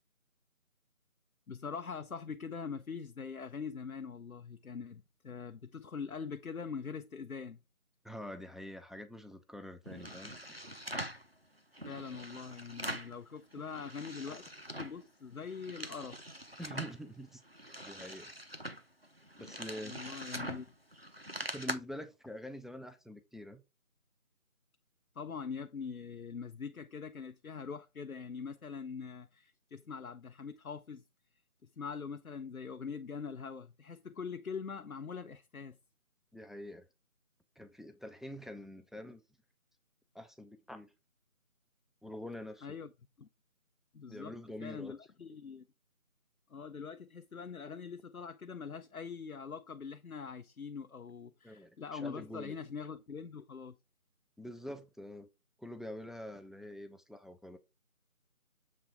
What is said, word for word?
بصراحة يا صاحبي كده مفيش زي أغاني زمان، والله كانت آه، بتدخل القلب كده من غير استئذان. اه، دي حقيقة، حاجات مش هتتكرر تاني، فاهم. فعلا والله، يعني لو شفت بقى أغاني دلوقتي بص زي القرف. دي حقيقة. بس والله يعني. كان بالنسبة لك أغاني زمان أحسن بكتير، ها؟ طبعا يا ابني، المزيكا كده كانت فيها روح كده، يعني مثلا آه، تسمع لعبد الحميد حافظ، تسمع له مثلا زي أغنية جانا الهوى، تحس كل كلمة معمولة بإحساس. دي حقيقة. كان في التلحين، كان فاهم، أحسن بكتير. والغنى نفسه أيوه بيعملوه بالظبط فعلا. بضمير أكتر. دلوقتي اه دلوقتي تحس بقى ان الاغاني اللي لسه طالعه كده ملهاش اي علاقه باللي احنا عايشينه، او يعني لا مش هما قلب بس طالعين بوم. عشان ياخدوا الترند وخلاص. بالظبط، اه. كله بيعملها اللي هي إيه، مصلحة وخلاص.